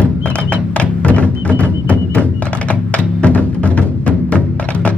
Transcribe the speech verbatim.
(no speech)